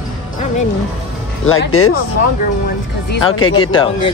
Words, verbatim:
How many? Like I this? Longer ones, 'cause these okay, ones get those. Longer.